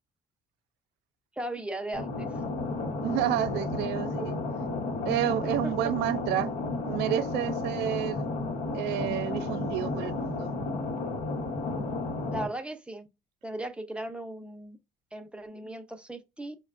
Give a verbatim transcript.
Sabía de antes. Te creo, sí. Es, es un buen mantra. Merece ser eh, difundido por el mundo. La verdad que sí. Tendría que crearme un emprendimiento Swiftie